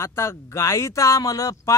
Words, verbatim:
आता गाई तर आम्हाला